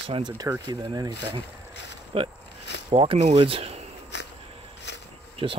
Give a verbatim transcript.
signs of turkey than anything. But walk in the woods, just